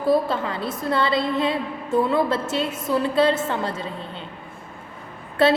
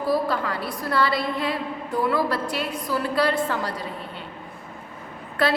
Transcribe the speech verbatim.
को कहानी सुना रही हैं। दोनों बच्चे सुनकर समझ रहे हैं।